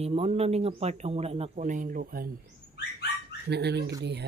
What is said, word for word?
Mo na ni nga part ang wala na ko na yung luan. Na nang gidiha.